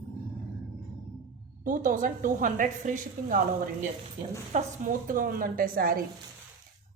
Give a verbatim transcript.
Two thousand two hundred free shipping all over India. ఎంత స్మూత్గా ఉందంటే శారీ